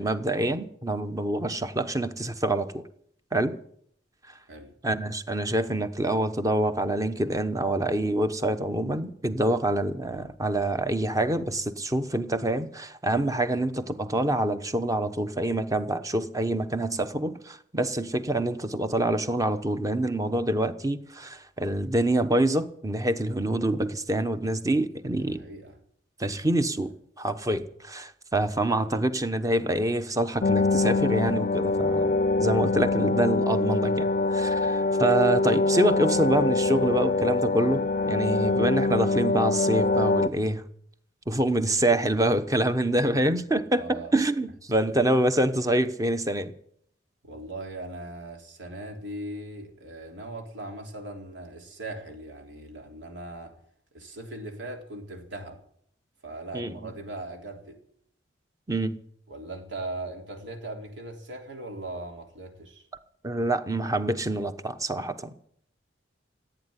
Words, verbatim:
مبدئيا انا ما برشحلكش انك تسافر على طول. حلو. حلو. انا ش- انا شايف انك الاول تدور على لينكد ان او على اي ويب سايت عموما، بتدور على ال- على اي حاجه، بس تشوف انت فاهم. اهم حاجه ان انت تبقى طالع على الشغل على طول في اي مكان بقى، شوف اي مكان هتسافره. بس الفكره ان انت تبقى طالع على شغل على طول، لان الموضوع دلوقتي الدنيا بايظه من ناحيه الهنود والباكستان والناس دي دي يعني، حقيقة. تشغيل السوق حرفيا. ف- فما اعتقدش ان ده هيبقى ايه في صالحك انك تسافر يعني وكده. فزي ما قلت لك ال- ده الاضمن لك يعني. فطيب سيبك افصل بقى من الشغل بقى والكلام ده كله. يعني بما ان احنا داخلين بقى على الصيف بقى والايه وفوق من الساحل بقى والكلام من ده فاهم. اه. فانت ناوي مثلا تصيف فين السنه دي؟ والله انا السنة دي آه، ناوي اطلع مثلا الساحل، يعني لان انا الصيف اللي فات كنت في دهب، فلا المرة مم. دي بقى اجدد. مم. ولا انت انت طلعت قبل كده الساحل ولا ما طلعتش؟ لا ما حبيتش ان انا اطلع صراحه.